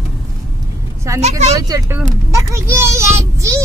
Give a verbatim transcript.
शानी के दो चट्टू। देखो ये जी